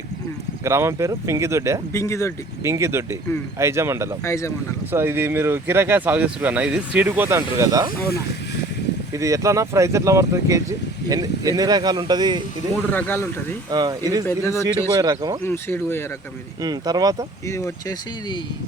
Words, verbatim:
గ్రామం పేరు పింగిదొడ్డి బింగిదొడ్డి బింగిదొడ్డి ఐజా మండలం ఐజా మండలం సో ఇది మీరు కీరకాయ సాగు చేస్తారు కదా, ఇది సీడ్ కోత అంటారు కదా. ఇది ఎట్లా ప్రైస్ ఎట్లా పడుతుంది కేజీ? ఎన్ని ఎన్ని రకాలు ఉంటది? ఇది మూడు రకాలు ఉంటది. ఇది సీడ్ కోయే రకం సీడ్ కోయే రకం ఇది. తర్వాత ఇది వచ్చేసి ఇది